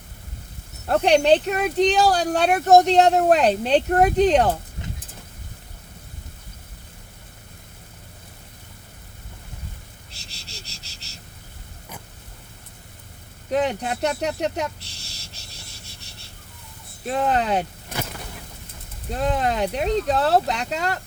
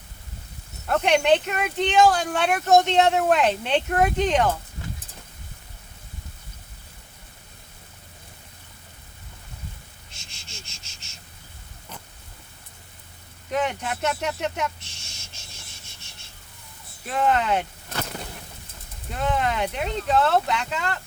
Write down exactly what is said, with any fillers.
Okay, make her a deal and let her go the other way. Make her a deal. Shh, shh, shh, shh, shh. Good. Tap, tap, tap, tap, tap. Shh, shh, shh, shh, shh. Good. Good. There you go. Back up.